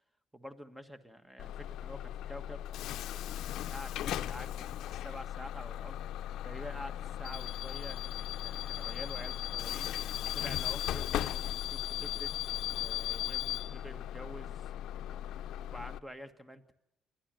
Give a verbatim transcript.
وبرضه المشهد يع يعني فكرة إن هو كان في كوكب قعد قعد سبع ساعات على الأرض، تقريبًا قعد ساعة وشوية كان عياله عيال صغيرين، طلع إن أخته بنته كبرت و وابنه كبر واتجوز وعنده عيال كمان